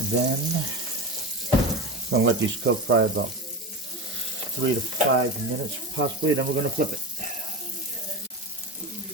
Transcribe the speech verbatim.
Then I'm going to let these cook for about three to five minutes possibly, then we're going to flip it.